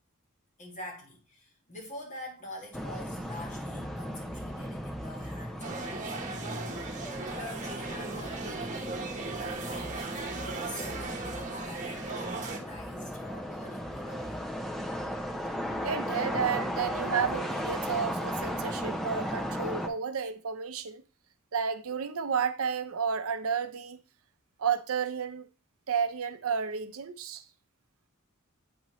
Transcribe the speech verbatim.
Exactly. Before that, knowledge was largely concentrated in the hands of a few. Technology really democratized access, and democratized learning. It did, and then you have periods of censorship or control over the information, like during the wartime or under the authoritarian uh, regimes.